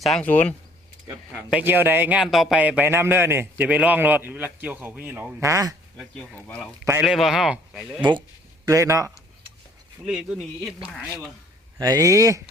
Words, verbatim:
สร้างศูนย์ไปเกี่ยวใดงานต่อไปไปน้ำเด้อนี่จะไปล่องรถเวลาเกี่ยวเขาพี่เราฮะเวลาเกี่ยวเขาเราไปเลยบ่เฮาบุกเลยเนาะเลยตัวนี้เอ็ดบ่หายวะไอ้